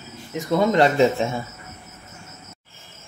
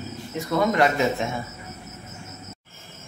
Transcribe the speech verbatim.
इसको हम रख देते हैं।